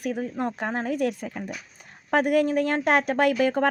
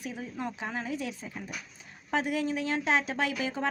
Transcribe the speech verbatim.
ചെയ്ത് നോക്കാമെന്നാണ് വിചാരിച്ചേക്കുന്നത്. അപ്പോൾ അത് കഴിഞ്ഞിട്ട് ഞാൻ ടാറ്റ ബൈ ബൈ ഒക്കെ